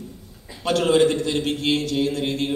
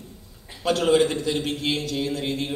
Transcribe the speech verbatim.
മറ്റുള്ളവരെ തെറ്റിദ്ധരിപ്പിക്കുകയും ചെയ്യുന്ന രീതികൾ